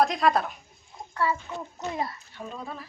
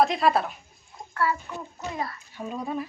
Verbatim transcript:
कथी खाता रहो? कोका कोला हमरो दो ना।